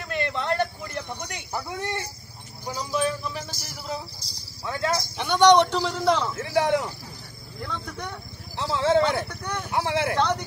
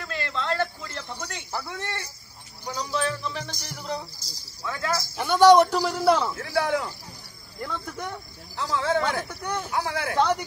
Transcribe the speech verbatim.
வாழக்கூடிய பகுதி பகுதி இப்ப நம்ம நம்ம என்ன செய்துக்கிறோம் என்னதான் ஒற்றுமை இருந்தாலும் இருந்தாலும் இனத்துக்கு ஆமா வேற வேறத்துக்கு ஆமா வேற ஜாதி